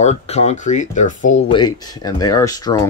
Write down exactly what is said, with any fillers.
hard concrete, they're full weight, and they are strong.